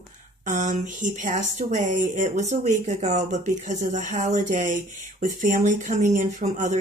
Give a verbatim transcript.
Um, he passed away. It was a week ago, but because of the holiday, with family coming in from other